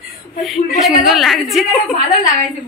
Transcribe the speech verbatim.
সুন্দর লাগছে, ভালো লাগাইছে।